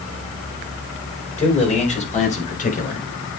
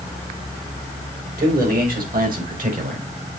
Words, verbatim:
Two Liliaceous plants in particular.